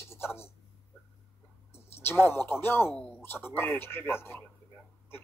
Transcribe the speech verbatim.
C'était dernier. Dis-moi, on m'entend bien ou ça peut pas? Oui, très bien, très bien.